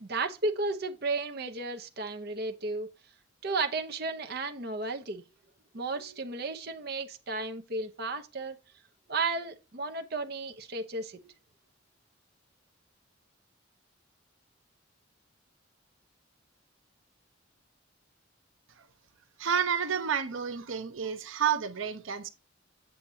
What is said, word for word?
That's because the brain measures time relative to attention and novelty. More stimulation makes time feel faster, while monotony stretches it. And another mind blowing thing is how the brain can